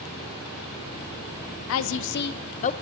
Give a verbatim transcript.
As you see, oh,